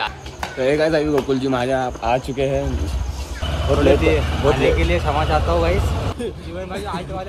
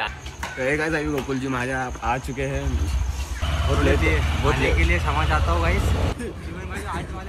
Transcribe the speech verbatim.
तो एक ऐसा भी गोकुल जी महाराज आप आ चुके हैं, बहुत लेट है, आने के लिए क्षमा चाहता हूँ गाइस। जीवन भाई आज वाले